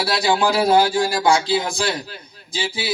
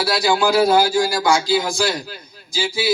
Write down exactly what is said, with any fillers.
કદાચ અમારે રાહ જોઈને બાકી હશે, જેથી